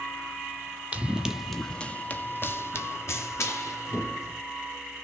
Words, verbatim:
(no speech)